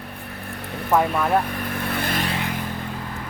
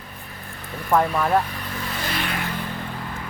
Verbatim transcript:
ไฟมาแล้ว